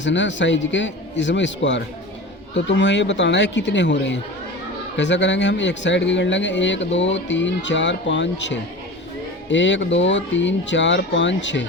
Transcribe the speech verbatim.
Size के इसमें square, तो तुम्हें ये बताना है कितने हो रहे हैं। कैसा करेंगे हम, एक साइड की गिन लेंगे, एक दो तीन चार पाँच छः, एक दो तीन चार पाँच छः,